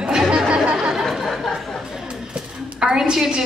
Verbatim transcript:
Aren't you just